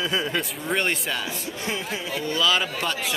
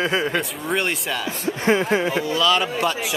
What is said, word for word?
It's really sad. A lot of butt shots.